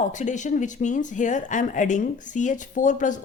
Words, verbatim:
oxidation, which means here I am adding C H four plus